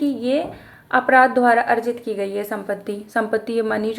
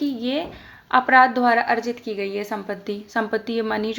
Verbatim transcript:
कि ये अपराध द्वारा अर्जित की गई है संपत्ति संपत्ति ये मनी